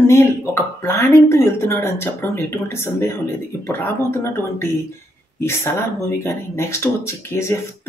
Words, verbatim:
నేను ఒక ప్లానింగ్తో వెళ్తున్నాడు అని చెప్పడంలో ఎటువంటి సందేహం లేదు. ఇప్పుడు రాబోతున్నటువంటి ఈ సలార్ మూవీ కానీ నెక్స్ట్ వచ్చే కేజీఎఫ్